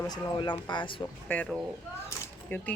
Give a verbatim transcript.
naman silang walang pasok, pero yung